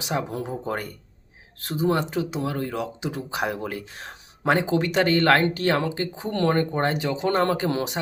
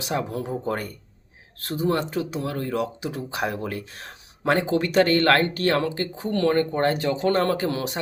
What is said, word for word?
মশা ভোঁ ভোঁ করে, শুধুমাত্র তোমার ওই রক্তটুকু খাবে বলে। মানে কবিতার এই লাইনটি আমাকে খুব মনে করায়, যখন আমাকে মশা